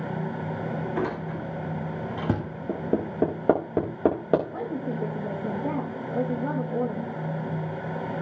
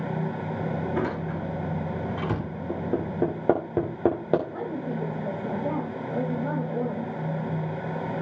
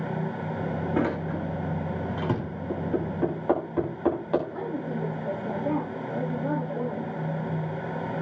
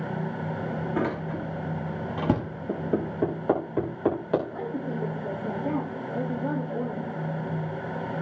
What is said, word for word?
When did you get special? Yeah, it was one order.